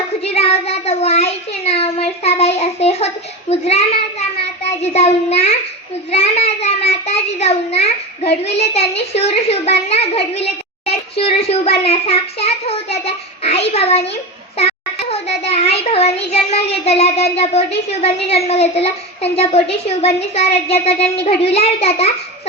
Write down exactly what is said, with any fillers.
वाईचे नाव मळसाबाई असे होते. मुद्रा माझा माता जिजाऊंना, मुद्रा माझा माता जिजाऊंना घडविले त्यांनी शूरशुभांना, घडविले शूरशुभांना. साक्षात होत्या त्या आई भवानी, साक्षात होत्या त्या आई भवानी जन्म घेतला. त्यांच्या पोटी शिवबांनी जन्म घेतला. त्यांच्या पोटी शिवबांनी स्वराज्याचा त्यांनी घडविला होता.